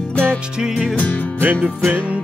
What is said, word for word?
next to you and defend